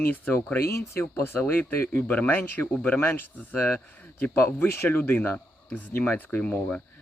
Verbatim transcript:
місце українців, поселити уберменшів. Уберменш – це, типа, вища людина з німецької мови.